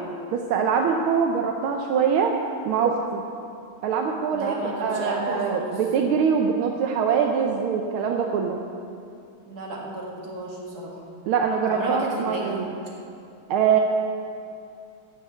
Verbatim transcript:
بس العاب القوه جربتها شويه مع اختي. العاب القوه اللي هي لا ما كنتش عارفه خالص. بتجري وبتنطي حواجز والكلام ده كله. لا لا ما جربتهاش بصراحه. لا انا عمرها ما جربتها كانت في مع اختي. العيله. آه